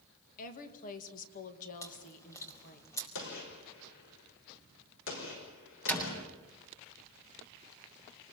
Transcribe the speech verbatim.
Every place was full of jealousy and complaints.